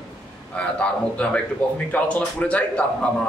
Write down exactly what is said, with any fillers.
তার মধ্যে আমরা একটু প্রথমে একটু আলোচনা করে যাই, তারপর আমরা